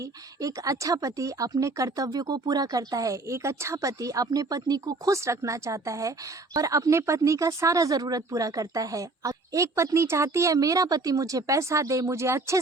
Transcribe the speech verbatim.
एक अच्छा पति अपने कर्तव्य को पूरा करता है। एक अच्छा पति अपने पत्नी को खुश रखना चाहता है और अपने पत्नी का सारा ज़रूरत पूरा करता है। एक पत्नी चाहती है मेरा पति मुझे पैसा दे, मुझे अच्छे